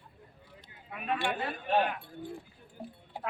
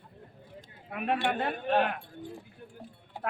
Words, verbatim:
London, London.